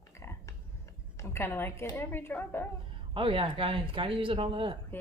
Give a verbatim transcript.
Okay. I'm kind of like, get every drop out. Oh yeah, gotta, gotta use it all up. Yeah.